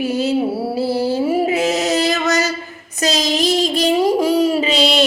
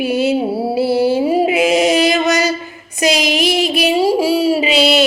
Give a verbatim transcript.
பின்னின்றேவல் செய்கின்றே